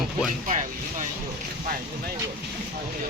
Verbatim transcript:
ควร